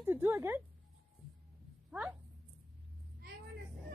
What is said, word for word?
To do again? Huh?